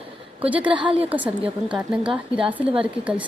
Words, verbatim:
కుజగ్రహాల యొక్క సంయోగం కారణంగా ఈ రాశుల వారికి కలిసి